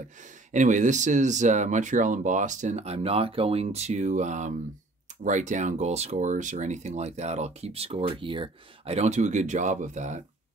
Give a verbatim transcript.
Anyway, this is uh, Montreal and Boston. I'm not going to um, write down goal scorers or anything like that. I'll keep score here. I don't do a good job of that.